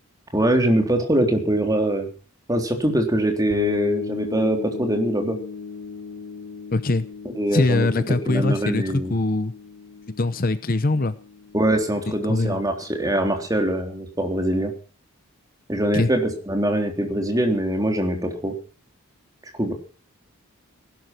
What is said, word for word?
Ouais, j'aimais pas trop la capoeira. Ouais. Enfin, surtout parce que j'étais, j'avais pas, pas trop d'amis là-bas. Ok. Et C'est j'en ai euh, la peut-être même capoeira, c'est le truc rêvé. où tu danses avec les jambes, là. Ouais, c'est C'est entre une danse et art corée. martial, et art martial, euh, le sport brésilien. Et j'en ai fait Ok. parce que ma marraine était brésilienne, mais moi, j'aimais pas trop. Du coup, bah.